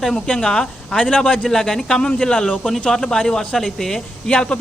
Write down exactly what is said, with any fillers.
ముఖ్యంగా ఆదిలాబాద్ జిల్లా కానీ ఖమ్మం జిల్లాలో కొన్ని చోట్ల భారీ వర్షాలు అయితే ఈ అల్ప